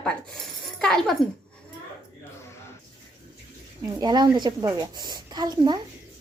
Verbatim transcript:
కాలిపోతుంది. ఎలా ఉందో చెప్పు భవ్య, కాలుతుందా?